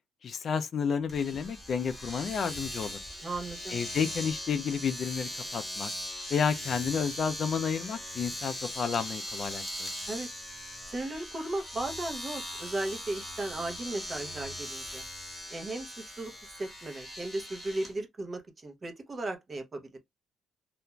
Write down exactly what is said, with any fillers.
Kişisel sınırlarını belirlemek denge kurmana yardımcı olur. Anladım. Evdeyken işle ilgili bildirimleri kapatmak veya kendine özel zaman ayırmak zihinsel toparlanmayı kolaylaştırır. Evet. Sınırları korumak bazen zor. Özellikle işten acil mesajlar gelince. E, hem suçluluk hissetmemek hem de sürdürülebilir kılmak için pratik olarak ne yapabilirim?